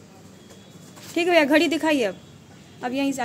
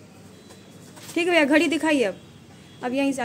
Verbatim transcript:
ठीक है भैया, घड़ी दिखाइए अब अब यहीं से